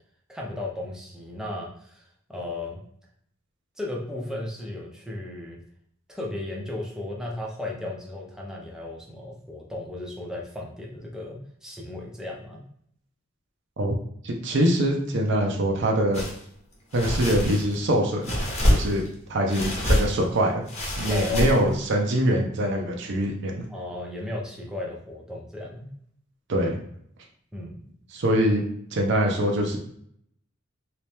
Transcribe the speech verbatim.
看不到东西。那呃，这个部分是有去特别研究说，那它坏掉之后，它那里还有什么活动，或者说在放电的这个行为，这样吗？哦，其其实简单来说，它的那个视觉皮质受损，就是它已经整个损坏了，也没哦有神经元在那个区域里面了。哦，也没有奇怪的活动，这样。对，嗯所以简单来说就是